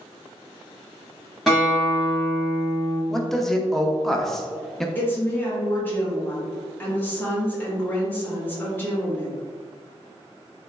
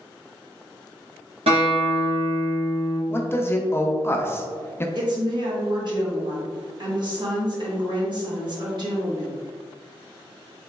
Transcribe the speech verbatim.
What does it owe us? If Its men were gentlemen, and the sons and grandsons of gentlemen.